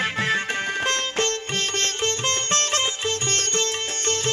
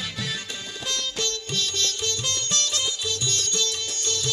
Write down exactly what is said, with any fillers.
(no speech)